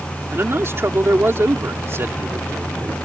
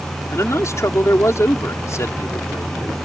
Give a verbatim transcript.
And a nice trouble there was over it, said Peter playfully.